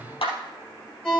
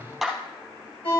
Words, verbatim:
(no speech)